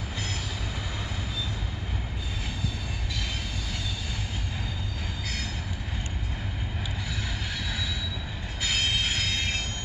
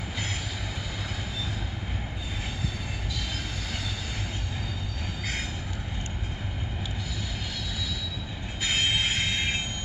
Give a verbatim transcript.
(no speech)